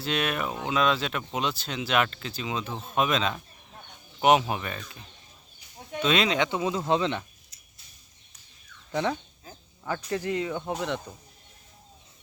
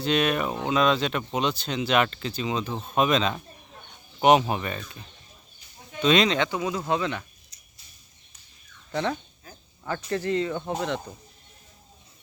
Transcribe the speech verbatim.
যে ওনারা যেটা বলেছেন যে আট কেজি মধু হবে না, কম হবে আর কি। তুহিন এত মধু হবে না, তাই না? আট কেজি হবে না তো।